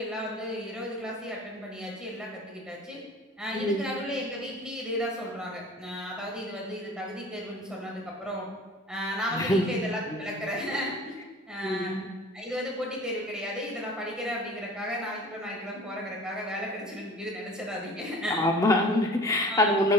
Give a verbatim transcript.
எல்லாம் வந்து இருபது கிளாஸையும் அட்டென்ட் பண்ணியாச்சு, எல்லாம் கற்றுக்கிட்டாச்சு. இதுக்கு நடுவில் எங்கள் வீட்லேயும் இதே தான் சொல்கிறாங்க. அதாவது இது வந்து இது தகுதி தேர்வுன்னு சொன்னதுக்கப்புறம் நான் வந்து வீட்டில் இதெல்லாம் விளக்குறேன். இது வந்து போட்டித் தேர்வு கிடையாது, இதை நான் படிக்கிறேன் அப்படிங்கிறதுக்காக நாளைக்கு நாளைக்கு போகிறங்கிறதுக்காக வேலை கிடைச்சிருக்கு இது நினைச்சிடாதீங்க. ஆமா, அது